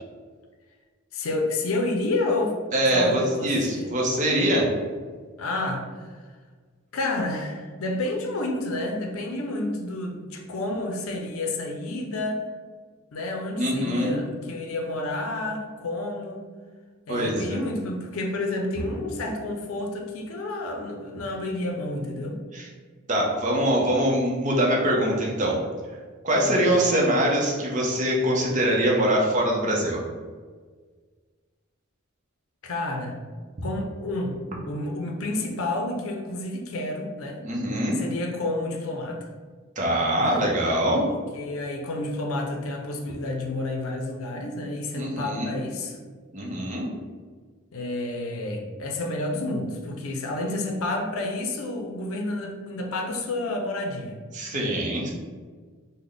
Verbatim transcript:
Se eu, se eu iria ou É, falando com vo- você isso. iria? Você iria? Ah, cara, depende muito, né? Depende muito do, de como seria essa ida, né? Onde Uhum. seria que eu iria morar, como. É, Pois depende é. muito, porque, por exemplo, tem um certo conforto aqui que eu não, não não abriria mão, entendeu? Tá, vamos, vamos mudar minha pergunta então. Quais Ah, seriam os cenários que você consideraria morar fora do Brasil? cara, como um, o, o meu principal e que eu inclusive quero, né? Uhum. Seria como diplomata, Tá, né? legal. Porque aí, como diplomata, eu tenho a possibilidade de morar em vários lugares, né? E sendo pago Uhum. para isso. Uhum. É, esse é o melhor dos mundos, porque se- além de você ser pago para isso, o governo ainda ainda paga a sua moradia. Sim.